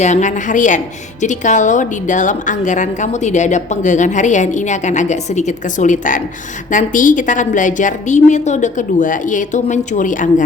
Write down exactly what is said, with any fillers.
Pegangan harian. Jadi kalau di dalam anggaran kamu tidak ada pegangan harian, ini akan agak sedikit kesulitan. Nanti kita akan belajar di metode kedua, yaitu mencuri anggaran.